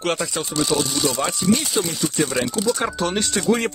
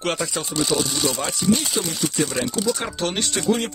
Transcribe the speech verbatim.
kulata chciał sobie to odbudować. Mieliście tą instrukcję w ręku, bo kartony, szczególnie